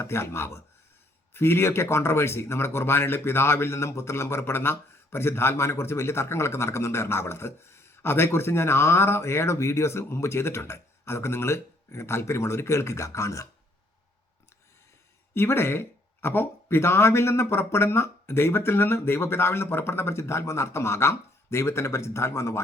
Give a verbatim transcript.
പരിശുദ്ധാത്മാവ്. ഫീലിയൊക്കെ കോൺട്രവേഴ്സി, നമ്മുടെ കുർബാനയിൽ പിതാവിൽ നിന്നും പുത്രനിൽ നിന്നും പുറപ്പെടുന്ന പരിശുദ്ധാത്മാവിനെ കുറിച്ച് വലിയ തർക്കങ്ങളൊക്കെ നടക്കുന്നുണ്ട് എറണാകുളത്ത്. അതേക്കുറിച്ച് ഞാൻ ആറ് ഏഴോ വീഡിയോസ് മുമ്പ് ചെയ്തിട്ടുണ്ട്. അതൊക്കെ നിങ്ങൾ താല്പര്യമുള്ളവർ കേൾക്കുക, കാണുക. ഇവിടെ അപ്പോൾ പിതാവിൽ നിന്ന് പുറപ്പെടുന്ന ദൈവത്തിൽ നിന്ന് ദൈവപിതാവിൽ നിന്ന് പുറപ്പെടുന്ന പരിശുദ്ധാത്മ എന്ന് അർത്ഥമാകാം, ദൈവത്തിൻ്റെ പരിശുദ്ധാത്മ എന്ന